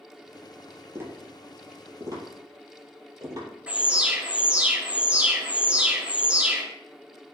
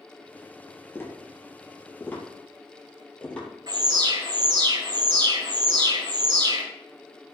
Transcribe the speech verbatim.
(no speech)